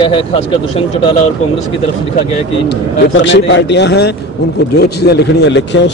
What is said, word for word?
है, खासकर दुष्यंत चौटाला और कांग्रेस की तरफ से लिखा गया है कि विपक्षी पार्टियां हैं, उनको जो चीजें लिखनी है लिखें।